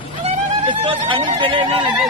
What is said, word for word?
Esto es